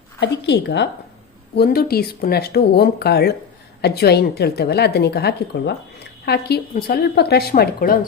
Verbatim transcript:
ಅದಕ್ಕೀಗ ಒಂದು ಟೀ ಸ್ಪೂನಷ್ಟು ಓಂ ಕಾಳು ಅಜ್ವೈನ್ ಅಂತ ಹೇಳ್ತೇವಲ್ಲ ಅದನ್ನೀಗ ಹಾಕಿಕೊಳ್ಳುವ. ಹಾಕಿ ಒಂದು ಸ್ವಲ್ಪ ಕ್ರಷ್ ಮಾಡಿಕೊಳ್ಳುವ.